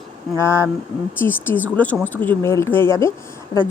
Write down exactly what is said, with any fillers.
Cheese টিজগুলো সমস্ত কিছু melt হয়ে যাবে। এটা